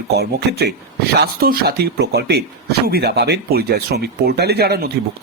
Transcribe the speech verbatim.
কর্মক্ষেত্রে স্বাস্থ্য সাথী প্রকল্পের সুবিধা পাবেন। পরিযায়ী শ্রমিক পোর্টালে যারা নথিভুক্ত